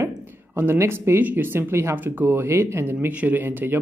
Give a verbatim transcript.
On the next page, you simply have to go ahead and then make sure to enter your